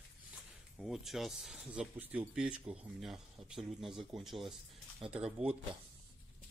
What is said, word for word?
Вот сейчас запустил печку, у меня абсолютно закончилась отработка.